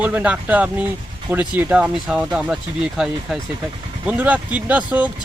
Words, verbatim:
বলবেন ডাক্তার আপনি করেছি এটা আমি সাধারণত আমরা চিবিয়ে খাই এ খাই সে খাই। বন্ধুরা কীটনাশক